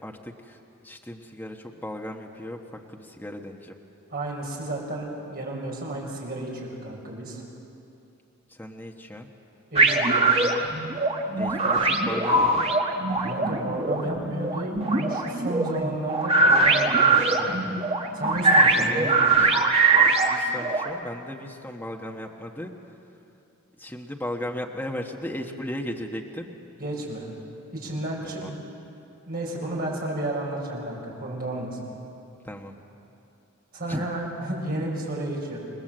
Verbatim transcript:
Artık içtiğim sigara çok balgam yapıyor. Farklı bir sigara deneyeceğim. Aynısı zaten yanılmıyorsam aynı sigara içiyorduk kanka biz. Sen ne içiyorsun? Evet. Benimki de çok balgam yapıyor. Balgam yapmıyor değil. Şu son zamanlarda... Sen ne içiyorsun? Winston içiyorum. Bende Winston balgam yapmadı. Şimdi balgam yapmaya başladı. Eşbuli'ye geçecektim. Geçme. İçinden çık. Neyse bunu ben sana bir ara anlatacağım kanka. Konuda olmasın. Tamam. Sana hemen yeni bir soruya geçiyorum.